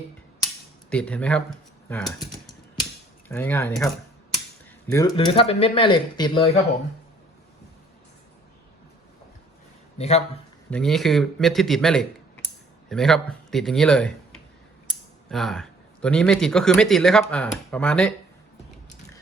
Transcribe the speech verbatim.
ติดเห็นไหมครับอ่าง่ายๆนี่ครับหรือหรือถ้าเป็นเม็ดแม่เหล็กติดเลยครับผมนี่ครับอย่างนี้คือเม็ดที่ติดแม่เหล็กเห็นไหมครับติดอย่างนี้เลยอ่าตัวนี้ไม่ติดก็คือไม่ติดเลยครับอ่าประมาณนี้